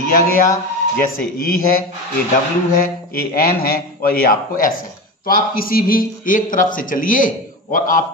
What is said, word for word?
दिया गया, जैसे ई है, ए डब्ल्यू है, ए एन है और ये आपको एस है। तो आप किसी भी एक तरफ से चलिए और आप